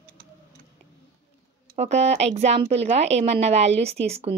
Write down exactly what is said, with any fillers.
ఒక ఎగ్జాంపుల్గా ఏమన్నా వాల్యూస్ తీసుకుందాం.